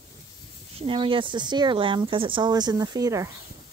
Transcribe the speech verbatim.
She never gets to see her lamb because it's always in the feeder.